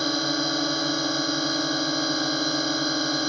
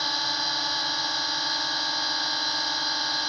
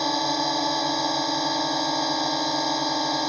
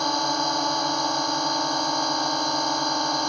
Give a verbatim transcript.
(no speech)